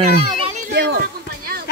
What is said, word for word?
Viejo.